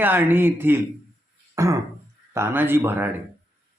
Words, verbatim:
आणि येथील तानाजी भराडे